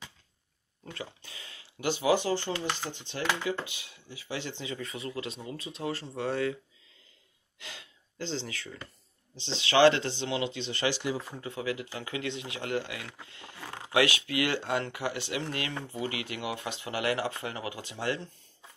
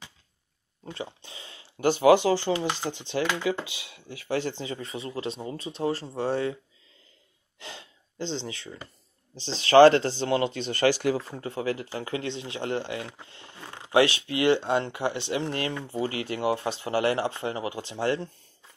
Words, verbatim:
Und ja, und das war es auch schon, was es da zu zeigen gibt. Ich weiß jetzt nicht, ob ich versuche, das noch umzutauschen, weil es ist nicht schön. Es ist schade, dass es immer noch diese Scheißklebepunkte verwendet werden. Könnt ihr sich nicht alle ein Beispiel an K S M nehmen, wo die Dinger fast von alleine abfallen, aber trotzdem halten?